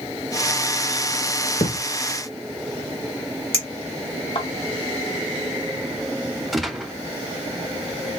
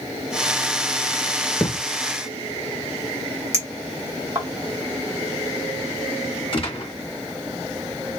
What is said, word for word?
(no speech)